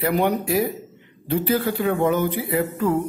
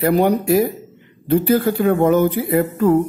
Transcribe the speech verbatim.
M one ए द्वितीय क्षेत्र में बल हूँ एफ टू